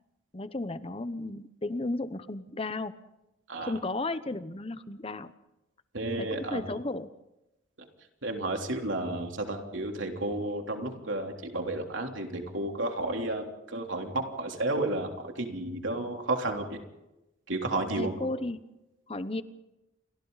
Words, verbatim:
nói chung là nó tính ứng dụng nó không cao, không À, có ấy chứ đừng có nói là không cao, nên là thế cũng hơi xấu à, hổ. để em hỏi xíu là sao ta, kiểu thầy cô trong lúc ờ, chị bảo vệ luận án thì thầy cô có hỏi ờ, có hỏi móc hỏi xéo hay là hỏi cái gì đó khó khăn không vậy, kiểu có hỏi nhiều Thầy không? cô thì hỏi nhiều,